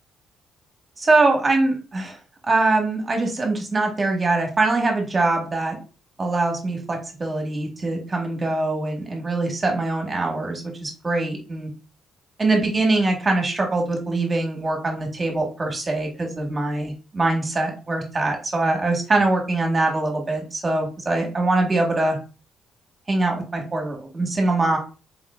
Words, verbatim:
So I'm, um, I just I'm just not there yet. I finally have a job that allows me flexibility to come and go and and really set my own hours, which is great. And in the beginning, I kind of struggled with leaving work on the table per se because of my mindset where it's at. So I, I was kind of working on that a little bit. So because I, I want to be able to hang out with my four year old. I'm a single mom.